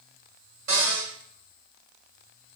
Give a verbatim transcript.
(no speech)